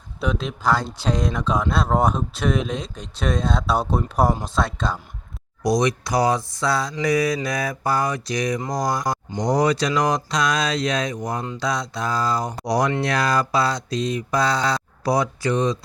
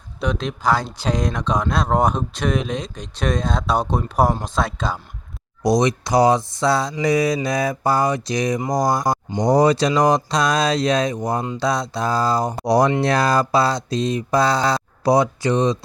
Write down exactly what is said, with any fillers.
tôi tiếp phai che nó còn á rò hức chơi lấy cái chơi á tao côn pho một sai cầm bụi thọ xa nên nè bao chì mò mô cho nó thay dạy hoàn ta tao bọn nhà ba tì ba bọt chư